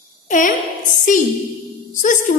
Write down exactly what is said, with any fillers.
M C. So students,